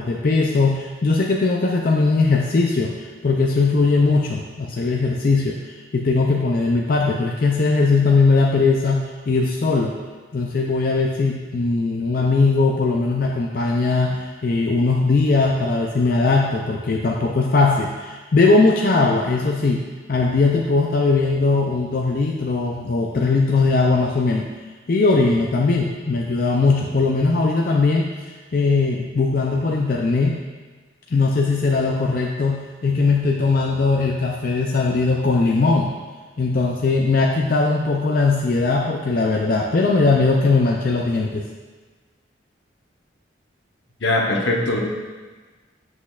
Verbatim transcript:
de peso. Yo sé que tengo que hacer también ejercicio, porque eso influye mucho, hacer el ejercicio, y tengo que poner de mi parte, pero es que hacer ejercicio también me da pereza ir solo. Entonces voy a ver si um, un amigo por lo menos me acompaña eh, unos días para ver si me adapto, porque tampoco es fácil. Bebo mucha agua, eso sí, al día te puedo estar bebiendo un dos litros o tres litros de agua más o menos. Y orino también, me ha ayudado mucho, por lo menos ahorita también eh, buscando por internet, no sé si será lo correcto, es que me estoy tomando el café desabrido con limón. Entonces me ha quitado un poco la ansiedad, porque la verdad, pero me da miedo que me manche los dientes. Ya, perfecto.